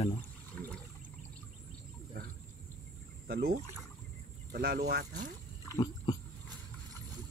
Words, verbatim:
Ano? Talo? Talalo ata?